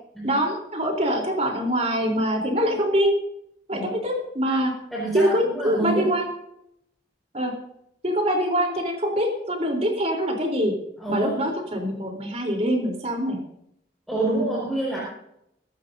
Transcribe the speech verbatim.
đón hỗ trợ các bạn ở ngoài mà thì nó lại không đi, vậy nó mới tức mà chưa có baby one, ờ, chưa có baby one cho nên không biết con đường tiếp theo nó là cái gì. Mà lúc đó chắc là mười một, mười hai giờ đêm rồi sao này. Ồ đúng rồi, khuya là